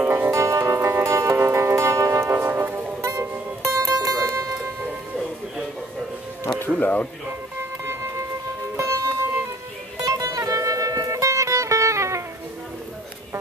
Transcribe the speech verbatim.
Not too loud.